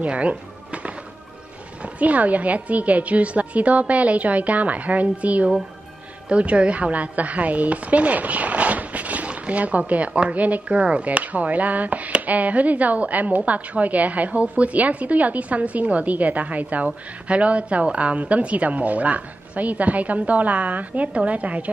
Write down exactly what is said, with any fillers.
樣。之後又係一支嘅 juice 啦，士多啤梨再加埋香蕉，到最後啦就係 spinach 呢一個嘅 organic girl 嘅菜啦。誒佢哋就誒冇白菜嘅喺 Whole Foods， 有陣時都有啲新鮮嗰啲嘅，但係就係咯就誒、嗯、今次就冇啦，所以就係咁多啦。呢一度咧就係將